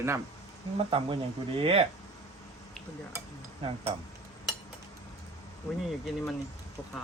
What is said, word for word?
น้ำมันต่ำกว่าอย่างกูดีย่างต่ำโอ้ยนี่อยากกินนี่มันนี่ขาว